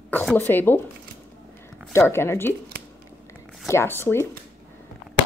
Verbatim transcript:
Clefable, Dark Energy, Ghastly,